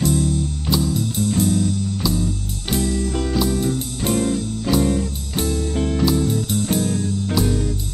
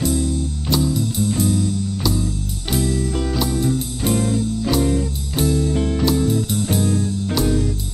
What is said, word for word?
(no speech)